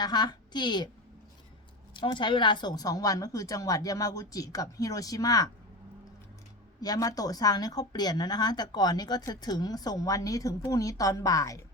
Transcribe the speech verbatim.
นะคะที่ต้องใช้เวลาส่งสองวันก็คือจังหวัดยามากุจิกับฮิโรชิมะยามาโตะซังเนี่ยเขาเปลี่ยนแล้วนะคะแต่ก่อนนี้ก็จะถึงส่งวันนี้ถึงพรุ่งนี้ตอนบ่าย